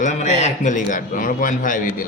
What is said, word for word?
তাহলে আমরা এক মিলি কাটবো, আমরা পয়েন্ট ফাইভই দিলাম।